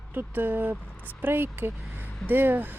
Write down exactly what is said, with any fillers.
Тут спрейки, де